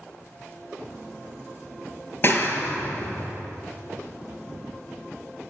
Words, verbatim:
(no speech)